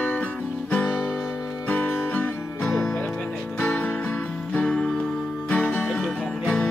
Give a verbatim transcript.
(no speech)